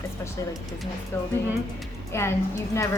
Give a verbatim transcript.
especially like business building, mm-hmm. and you've never